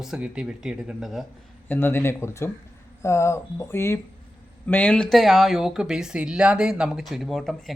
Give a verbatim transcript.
dose കിട്ടി വെട്ടിയെടുക്കേണ്ടത് എന്നതിനെക്കുറിച്ചും, ഈ മേളത്തെ ആ യോക്ക് ബേസ് ഇല്ലാതെ നമുക്ക് ചുറ്റുബോട്ടം